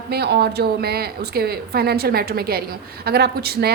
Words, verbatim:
में और जो मैं उसके फाइनेंशियल मैटर में कह रही हूँ। अगर आप कुछ नया